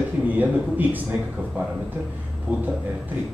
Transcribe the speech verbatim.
je jednako x nekakav parametar puta R tri.